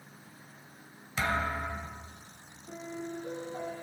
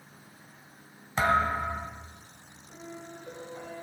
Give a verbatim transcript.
(no speech)